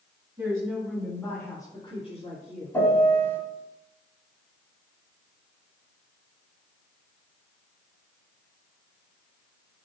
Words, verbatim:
There is no room in my house for creatures like you.